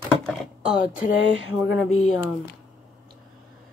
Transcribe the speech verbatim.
Uh, today we're gonna be um